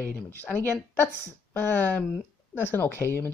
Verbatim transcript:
images. And again, that's um, that's an okay image.